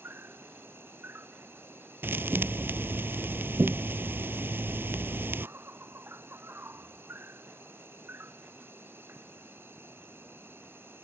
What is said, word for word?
(no speech)